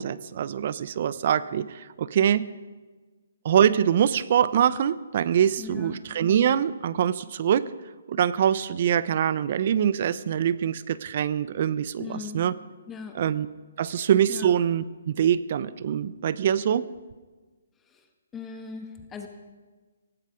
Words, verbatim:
setze. Also, dass ich so was sage wie: „Okay, heute du musst Sport machen, dann gehst du Ja. trainieren, dann kommst du zurück und dann kaufst du dir, keine Ahnung, dein Lieblingsessen, dein Lieblingsgetränk“, irgendwie so was, Mhm. ne? Ja. Ähm, das ist für mich so Ja. 'n Weg damit. Und bei dir so? Hm, also